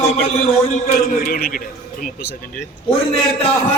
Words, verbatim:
ഒരു നേരത്തെ